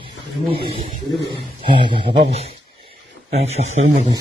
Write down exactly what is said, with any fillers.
Ha baba baba. Ben uşaqlarım burada.